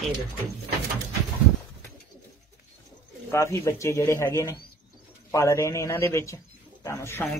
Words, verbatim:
ये देखो जी काफ़ी बच्चे जिहड़े हैगे ने पल रहे ने इन्हां दे विच, तुहानूं शौक